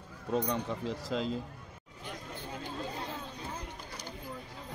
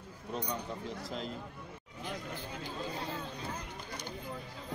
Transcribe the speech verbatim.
Programme काफ़ी अच्छा है ये।